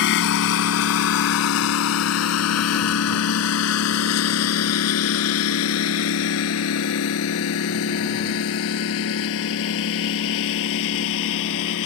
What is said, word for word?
(no speech)